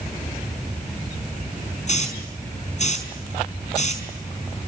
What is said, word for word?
(no speech)